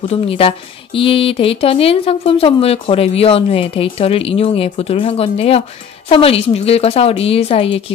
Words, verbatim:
보도입니다. 이 데이터는 상품선물거래위원회 데이터를 인용해 보도를 한 건데요. 삼월 이십육일과 사월 이일 사이에